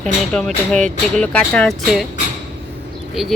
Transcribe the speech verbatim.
এখানে টমেটো হয়েছে, এগুলো কাঁচা আছে। এই যে